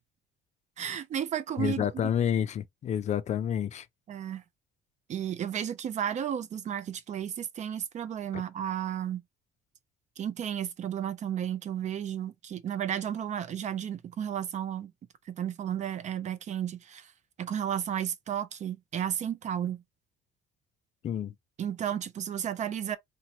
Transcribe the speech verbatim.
Nem foi comigo. Exatamente, exatamente. É. E eu vejo que vários dos marketplaces têm esse problema. A, quem tem esse problema também, que eu vejo, que na verdade é um problema já de, com relação ao que você está me falando, é, é back-end, é com relação a estoque, é a Centauro. Sim, Então, tipo, se você atualiza